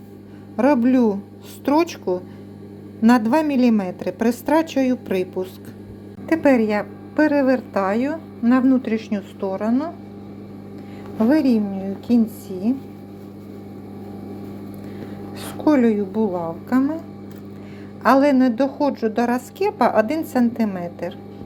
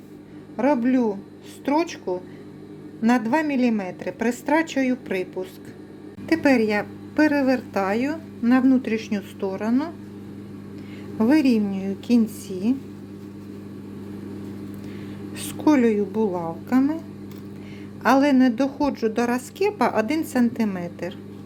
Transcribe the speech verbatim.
роблю строчку на два міліметри, пристрачую припуск. Тепер я перевертаю на внутрішню сторону, вирівнюю кінці, сколюю булавками, але не доходжу до розкепа один сантиметр.